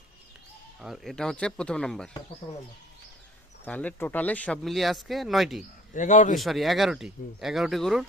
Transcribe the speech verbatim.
আর এটা হচ্ছে প্রথম নাম্বার প্রথম নাম্বার। তাহলে টোটালে সব মিলিয়ে আজকে নয়টি এগারোটি সরি এগারোটি এগারোটি গরুর